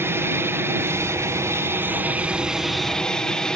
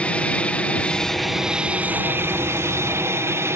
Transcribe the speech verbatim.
(no speech)